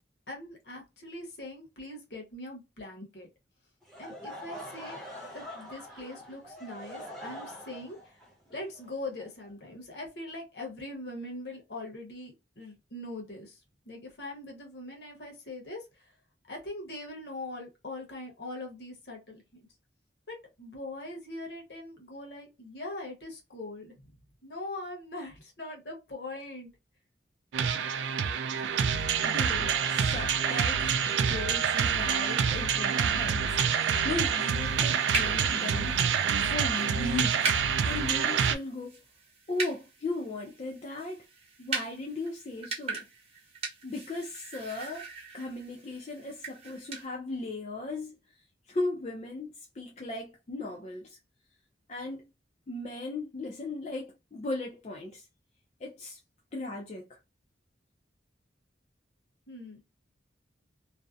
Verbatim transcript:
I'm actually saying, please get me a blanket. And if I say that this place looks nice, I'm saying, let's go there sometimes. I feel like every woman will already r- know this. Like if I'm with a woman, if I say this, I think they will know all all kind all of these subtle hints. But boys hear it and go like, yeah, it is cold. No, I'm that's not the point. Dude, subtext gives vibe intense. Like you could date them for weeks and they will still go, oh, you wanted that? Why didn't you say so? Because, sir, communication is supposed to have layers. You know, women speak like novels, and men listen like bullet points. It's tragic. Hmm.